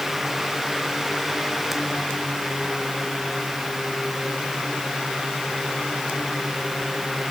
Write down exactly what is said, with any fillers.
(no speech)